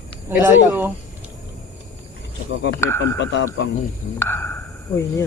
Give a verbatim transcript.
Ilayo. Saka kape pampatapang. Uy,